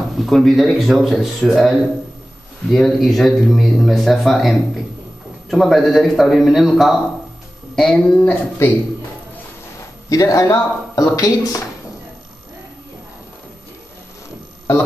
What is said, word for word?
نكون بذلك جاوبت على السؤال ديال ايجاد المسافه ام بي. ثم بعد ذلك طالبين مني نلقى ان بي. اذا انا لقيت